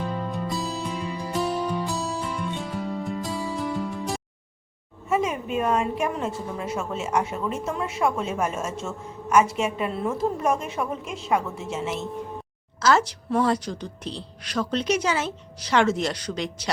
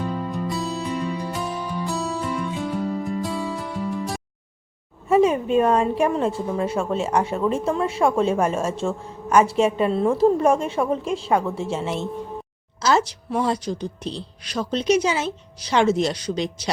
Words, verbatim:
Hello everyone, কেমন আছো তোমরা সকলে? আশা করি তোমরা সকলে ভালো আছো। আজকে একটা নতুন ব্লগে সকলকে স্বাগত জানাই। আজ মহা চতুর্থী, সকলকে জানাই শারদীয়ার শুভেচ্ছা।